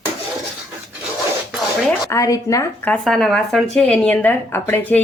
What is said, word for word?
આપણે આ રીતના કાસાના વાસણ છે એની અંદર આપણે છે